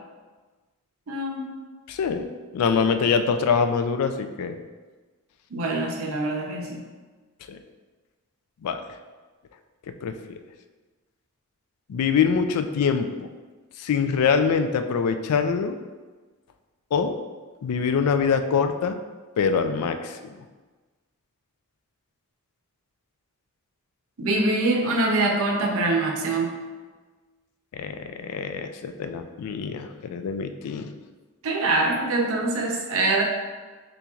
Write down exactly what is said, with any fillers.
Sí, normalmente ya todos trabajan más duro, así que sí. Vale, ¿qué prefieres? ¿Vivir mucho tiempo sin realmente aprovecharlo o vivir una vida corta pero al máximo? Vivir una vida corta, pero al máximo. Eh, esa es de la mía, eres de mi team. Claro, porque entonces, eh,